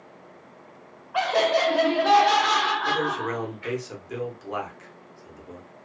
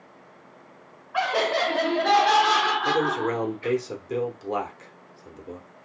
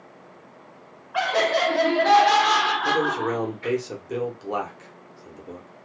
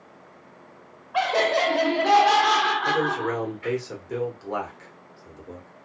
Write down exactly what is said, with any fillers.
Others around base of Bill Black, said the book.